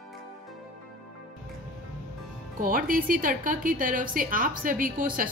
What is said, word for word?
कौर देसी तड़का की तरफ से आप सभी को